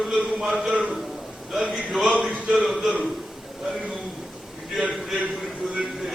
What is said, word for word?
నువ్వు మాట్లాడు, దానికి జవాబు ఇస్తారు అందరూ. కానీ నువ్వు ఇండియా టుడే